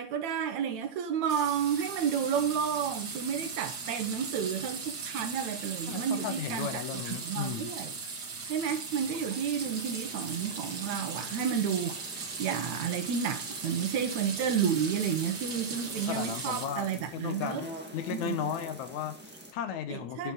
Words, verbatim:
ก็ได้อะไรเงี้ยคือมองให้มันดูโล่งๆคือไม่ได้จัดเต็มหนังสือทั้งทุกชั้นอะไรไปเลยมันอยู่ที่การจัดของเราด้วยใช่ไหมมันก็อยู่ที่ดุลพินิจของของเราอะให้มันดูอย่าอะไรที่หนักมันไม่ใช่เฟอร์นิเจอร์หลุยอะไรเงี้ยซึ่งซึ่งเป็นยังไม่ชอบอะไรแบบนั้นเล็กๆน้อยๆแบบว่าถ้าในไอเดียของผม